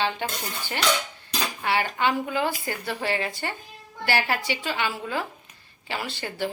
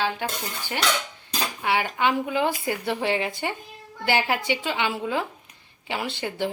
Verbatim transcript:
ডালটা ফুটছে আর আমগুলো সেদ্ধ হয়ে গেছে। দেখাচ্ছি একটু আমগুলো কেমন সেদ্ধ